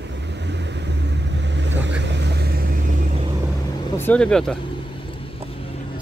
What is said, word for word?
Так. Ну все, ребята.